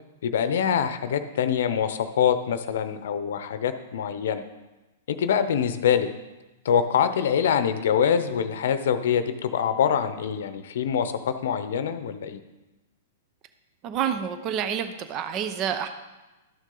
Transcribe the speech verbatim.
بيبقى ليها حاجات تانية مواصفات مثلًا أو حاجات معيّنة. أنتِ بقى بالنسبة لِك توقعات العيلة عن الجواز والحياة الزوجية دي بتبقى عبارة عن إيه؟ يعني في مواصفات معيّنة والّا إيه؟ طبعًا هو كل عيلة بتبقى عايزة